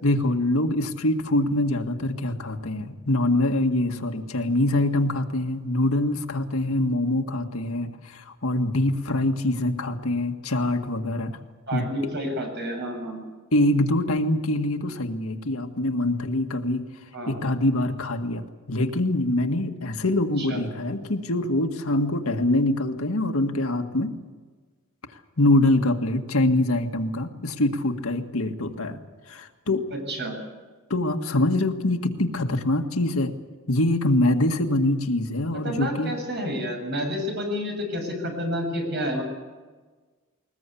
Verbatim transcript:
देखो, लोग street food में ज़्यादातर क्या खाते हैं? नॉन वेज, ये सॉरी, चाइनीज़ आइटम खाते हैं, नूडल्स खाते हैं, मोमो खाते हैं, और डीप फ्राई चीज़ें खाते हैं, चाट वगैरह। हाँ, डीप फ्राई खाते हैं, हाँ हाँ एक दो टाइम के लिए तो सही है कि आपने मंथली कभी एक हाँ। आधी बार खा लिया। लेकिन मैंने ऐसे लोगों को अच्छा। देखा है कि जो रोज शाम को टहलने निकलते हैं और उनके हाथ में नूडल का प्लेट, चाइनीज आइटम का, स्ट्रीट फूड का एक प्लेट होता है। तो अच्छा। तो आप समझ रहे हो कि ये कितनी खतरनाक चीज़ है। ये एक मैदे से बनी चीज़ है, और जो खतरनाक कि कैसे है यार? मैदे से बनी हुई है तो कैसे खतरनाक, या क्या है मतलब?